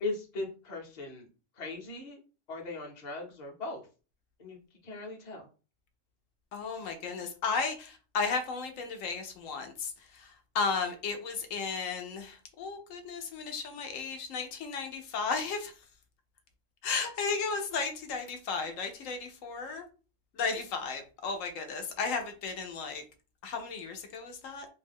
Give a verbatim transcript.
is the person crazy? Or are they on drugs or both? And you, you can't really tell. Oh my goodness. I I have only been to Vegas once. Um, it was in, oh goodness, I'm going to show my age, nineteen ninety-five. I think it was nineteen ninety-five, nineteen ninety-four, ninety-five. Oh my goodness. I haven't been in like, how many years ago was that?